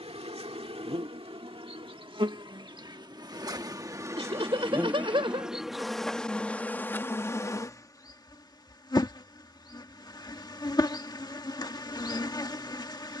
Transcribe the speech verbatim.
(no speech)